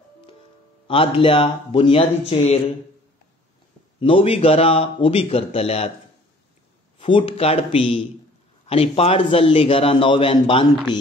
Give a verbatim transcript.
आदल्या बुनयादीचेर नवी घरां उबी करतल्यात. फूट काडपी आनी पाड जाल्लीं घरां नव्यान बांदपी